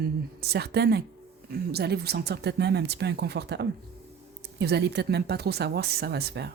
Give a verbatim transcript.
certaines, vous allez vous sentir peut-être même un petit peu inconfortable et vous allez peut-être même pas trop savoir si ça va se faire.